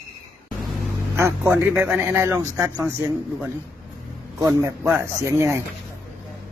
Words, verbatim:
อ่ะก่อนที่แบบอันไหนลองสตาร์ทฟังเสียงดูก่อนดิก่อนแบบว่าเสียงยังไง